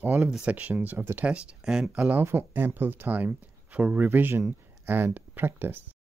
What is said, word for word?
all of the sections of the test and allow for ample time for revision and practice.